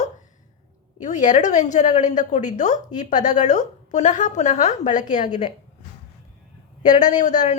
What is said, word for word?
ಇವು ಎರಡು ವ್ಯಂಜನಗಳಿಂದ ಕೂಡಿದ್ದು ಈ ಪದಗಳು ಪುನಃ ಪುನಃ ಬಳಕೆಯಾಗಿದೆ. ಎರಡನೇ ಉದಾಹರಣೆ